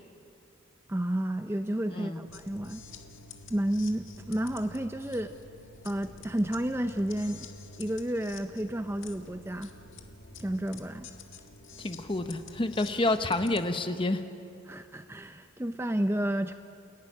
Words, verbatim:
啊，有机会可以来玩一玩，蛮蛮好的，可以就是呃很长一段时间，一个月可以转好几个国家，这样转过来，挺酷的，要需要长一点的时间，就办一个